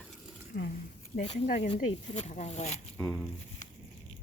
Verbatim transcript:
응. 내 생각인데 이쪽으로 다가간 거야. 음.